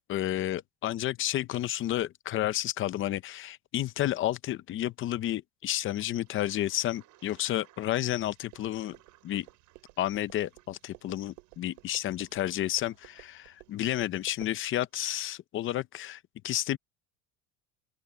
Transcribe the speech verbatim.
Ee, ancak şey konusunda kararsız kaldım. Hani Intel altyapılı bir işlemci mi tercih etsem yoksa Ryzen altyapılı mı bir A M D altyapılı mı bir işlemci tercih etsem bilemedim. Şimdi fiyat olarak ikisi de